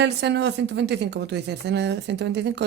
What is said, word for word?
el seno do ciento veinticinco, como tú dices, el seno do ciento veinticinco